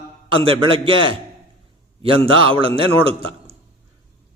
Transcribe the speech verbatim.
ಅಂದೆ ಬೆಳಗ್ಗೆ ಎಂದ ಅವಳನ್ನೇ ನೋಡುತ್ತಾ.